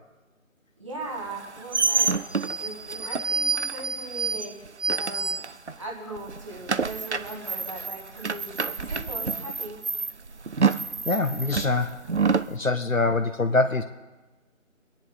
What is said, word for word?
Yeah, well said. In, in my case, sometimes we need it, um, I don't know, to just remember that, like, to be simple and happy. Yeah, because uh, it's just, uh, what do you call that, is